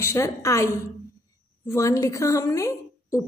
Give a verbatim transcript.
अक्षर आई, वन लिखा हमने